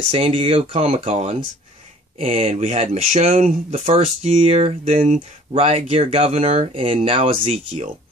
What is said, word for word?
San Diego Comic-Cons, and we had Michonne the first year, then Riot Gear Governor, and now Ezekiel.